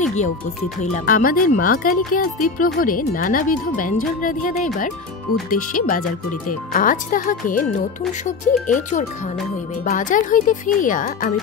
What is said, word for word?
গিয়া উপস্থিত হইলাম। আমাদের মা কালীকে আজ দ্বিপ্রহরে নানাবিধ ব্যঞ্জন রাধিয়া দেবার উদ্দেশ্যে বাজার করিতে। আজ তাহাকে নতুন সবজি এঁচড় খাওয়ানো হইবে। বাজার হইতে ফিরিয়া আমি